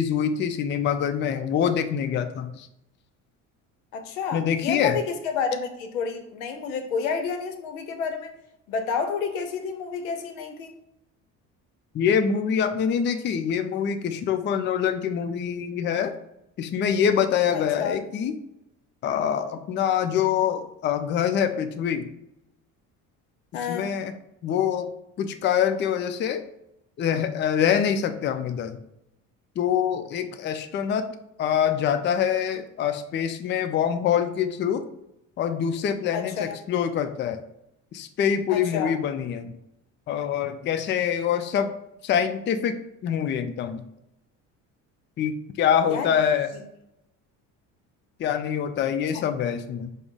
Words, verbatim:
हुई थी सिनेमाघर में, वो देखने गया था। अच्छा, ने देखी ये है? मूवी किसके बारे में थी? थोड़ी नहीं, मुझे कोई आइडिया नहीं इस मूवी के बारे में। बताओ थोड़ी, कैसी थी मूवी, कैसी नहीं थी? ये मूवी आपने नहीं देखी? ये मूवी क्रिस्टोफर नोलन की मूवी है। इसमें ये बताया गया अच्छा। है कि आ, अपना जो आ, घर है पृथ्वी, हाँ उसमें वो कुछ कारण की वजह से रह, रह नहीं सकते हम इधर। तो एक एस्ट्रोनॉट जाता है स्पेस में वॉर्म हॉल के थ्रू और दूसरे प्लैनेट्स अच्छा एक्सप्लोर करता है। इस पे ही पूरी अच्छा मूवी बनी है। और कैसे, और सब साइंटिफिक मूवी एकदम, कि क्या यार होता है क्या नहीं होता है, ये सब है इसमें।